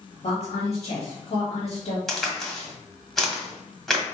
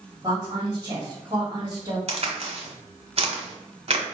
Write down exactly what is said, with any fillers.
Box on his chest, caught on a stone.